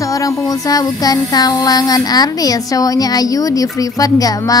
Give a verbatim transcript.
Seorang pengusaha bukan kalangan artis, cowoknya Ayu di privat gak mau